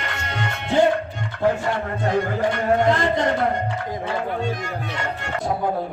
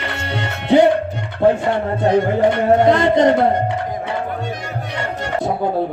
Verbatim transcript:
जे पैसा ना चाहिए भैया का करबा संबंध